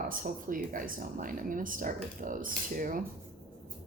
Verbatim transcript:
Hopefully you guys don't mind. I'm going to start with those two.